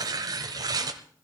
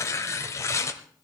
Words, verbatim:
(no speech)